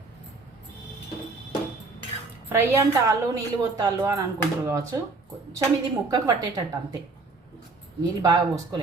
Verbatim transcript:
Fry అంటే ఆళ్ళు నీళ్ళు పోతాళ్ళు అని అనుకుంటారు కావచ్చు. కొంచెం ఇది ముక్కకు పట్టేటట్టు అంతే, నీళ్ళు బాగా పోసుకోలేదు.